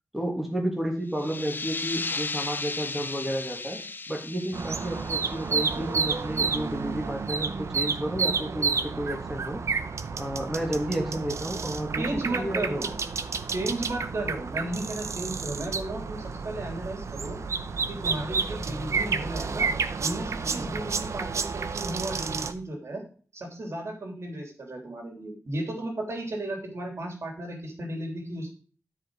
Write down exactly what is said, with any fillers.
तो उसमें भी थोड़ी-सी प्रॉब्लम रहती है कि वो सामान जैसा दब वगैरह जाता है। बट ये चीज़ काफ़ी अच्छी अच्छी हो गई कि तुम अपने जो डिलीवरी पार्टनर है उसको चेंज करो या तो फिर उससे कोई एक्शन लो। अ, मैं जल्दी एक्शन लेता हूँ और दूसरी चेंज चीज़ मत ये करो, है चेंज मत करो, मैं नहीं कह रहा चेंज करो, मैं बोल रहा हूँ तुम सबसे पहले एनालाइज़ करो कि तुम्हारी जो डिलीवरी है ना, उनमें किस डिलीवरी पार्टनर का हुआ डिलीवरी जो है सबसे ज़्यादा कंप्लेंट रेज़ कर रहा है तुम्हारे लिए। ये तो तुम्हें पता ही चलेगा कि तुम्हारे पाँच पार्टनर है, किसने डिलीवरी की उस